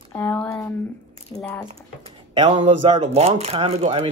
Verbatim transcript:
Alan Lazar. Alan Lazard, a long time ago. I mean,